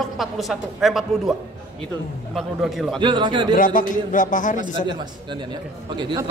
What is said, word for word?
empat puluh satu, eh empat puluh dua. Itu empat puluh dua kilo. Dia terakhir dia berapa berapa hari di sana, Mas? Gantian ya. Oke, okay. Oke, dia